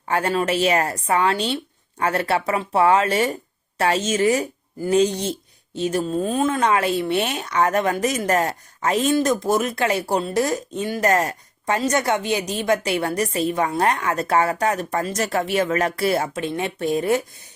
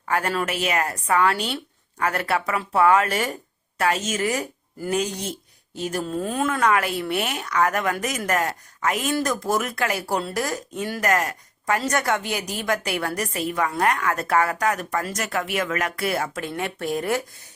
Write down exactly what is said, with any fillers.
அதனுடைய சாணி, அதற்கப்புறம் பால், தயிர், நெய், இது மூணு நாளையுமே அதை வந்து இந்த ஐந்து பொருட்களை கொண்டு இந்த பஞ்சகவ்ய தீபத்தை வந்து செய்வாங்க. அதுக்காகத்தான் அது பஞ்சகவ்ய விளக்கு அப்படின்னு பேரு.